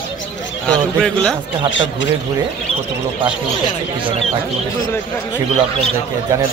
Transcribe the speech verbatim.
আজকে হাটটা ঘুরে ঘুরে কতগুলো পাখি উঠেছে, কি ধরনের পাখি উঠেছে সেগুলো আপনাদেরকে জানিয়ে